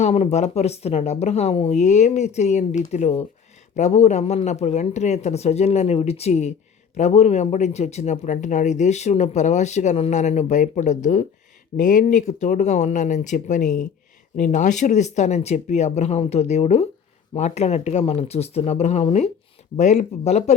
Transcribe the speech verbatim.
అబ్రహామును బలపరుస్తున్నాడు. అబ్రహాము ఏమి చేయని రీతిలో ప్రభువు రమ్మన్నప్పుడు వెంటనే తన స్వజనులను విడిచి ప్రభువుని వెంబడించి వచ్చినప్పుడు అంటున్నాడు, ఈ దేశంలో పరవాసిగా ఉన్నానని భయపడొద్దు, నేను నీకు తోడుగా ఉన్నానని చెప్పని నేను ఆశీర్వదిస్తానని చెప్పి అబ్రహాముతో దేవుడు మాట్లాడినట్టుగా మనం చూస్తున్నాం. అబ్రహాముని బయలు బలపరి